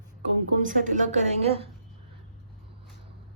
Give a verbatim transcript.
कुमकुम से तिलक करेंगे।